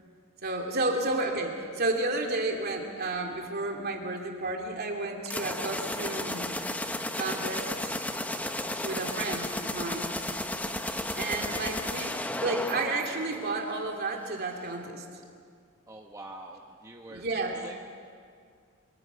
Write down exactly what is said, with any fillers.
So, so, so, okay. So the other day, when um, before my birthday party, I went to a costume contest with a friend of mine, and like, we, like I actually bought all of that to that contest. Oh wow, you were Yes.